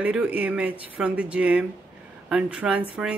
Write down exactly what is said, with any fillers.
little image from the gym and transferring